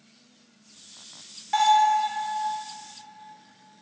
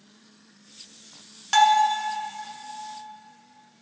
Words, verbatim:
(no speech)